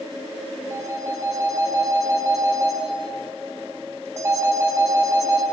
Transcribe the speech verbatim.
(no speech)